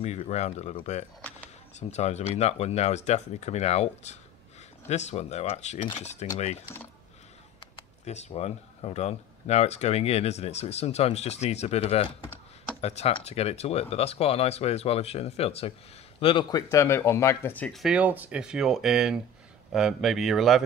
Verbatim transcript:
move it around a little bit. Sometimes, I mean, that one now is definitely coming out. This one, though, actually, interestingly, this one, hold on, now it's going in, isn't it? So it sometimes just needs a bit of a, a tap to get it to work, but that's quite a nice way as well of showing the field. So, little quick demo on magnetic fields. If you're in uh, maybe year eleven,